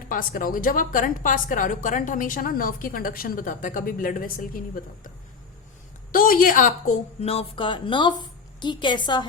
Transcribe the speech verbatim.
पास कराओगे। जब आप करंट पास करा रहे हो, करंट हमेशा ना नर्व की कंडक्शन बताता है, कभी ब्लड वेसल की नहीं बताता। तो ये आपको नर्व का नर्व की कैसा